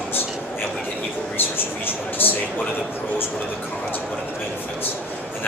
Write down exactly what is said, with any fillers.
and we did equal research of each one to say what are the pros, what are the cons, and what are the benefits.